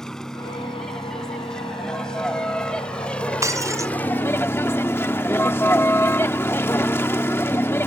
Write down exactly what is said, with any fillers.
(no speech)